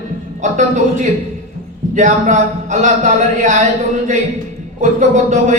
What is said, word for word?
অত্যন্ত উচিত যে আমরা আল্লাহ তাআলার এই আয়াত অনুযায়ী ঐক্যবদ্ধ হয়ে